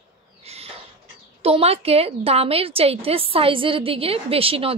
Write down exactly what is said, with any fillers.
তোমাকে দামের চাইতে সাইজের দিকে বেশি নজর